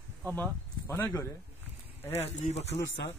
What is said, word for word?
Ama bana göre eğer iyi bakılırsa